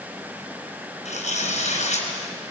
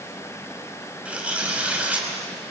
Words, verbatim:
(no speech)